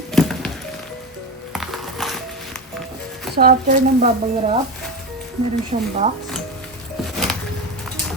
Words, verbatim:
So, after ng bubble wrap, meron siyang box.